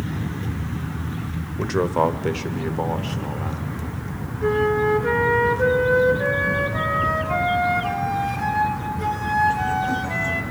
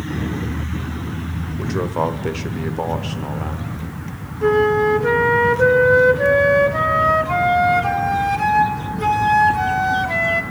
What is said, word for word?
We drove all Bishop E. Bosch and all that.